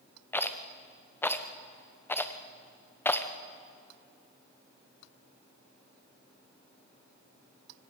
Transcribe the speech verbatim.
(no speech)